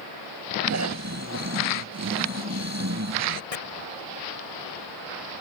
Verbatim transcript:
(no speech)